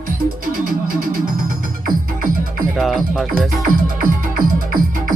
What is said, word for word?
এটা first batch.